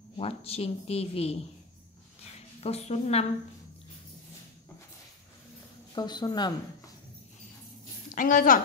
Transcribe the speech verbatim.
Watching ti vi. Câu số năm. Câu số năm. Anh ơi dọn